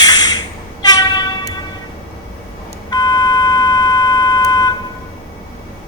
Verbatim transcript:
(no speech)